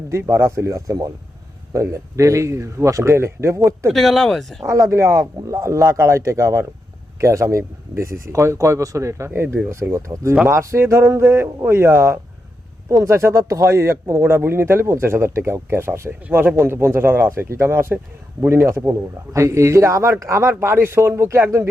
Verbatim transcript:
দিই বা রাসেলি আছে মল, বুঝলেন? ডেইলি ওয়াশ ডেইলি ডে প্রত্যেক টাকা লাভ আছে। আল্লাহ দিলে লাখ আড়াই টাকা আবার ক্যাশ আমি বেচেছি। কয় বছর এটা? এই দুই বছর গত। মাসে ধরেন যে ওই পঞ্চাশ হাজার তো হয়, এক পনেরোটা বুড়ি নিতে হলে পঞ্চাশ হাজার টাকা ক্যাশ আসে মাসে। পঞ্চাশ হাজার আসে কি কামে আসে, বুড়ি নিয়ে আসে পনেরোটা। আমার আমার বাড়ির সম্মুখে একদম